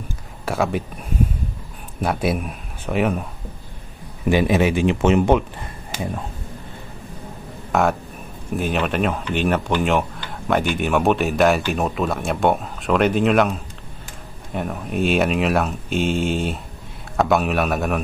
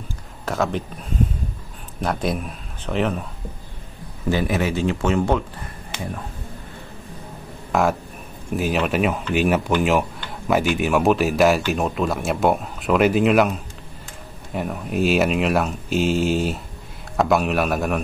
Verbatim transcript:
kakabit natin. So yun, no? Then i-ready nyo po yung bolt. Ayan, no? At hindi nyo mata nyo, hindi na po nyo maididin mabuti dahil tinutulak niya po. So ready nyo lang, ayan, no? I-ano nyo lang, i-abang nyo lang na ganun.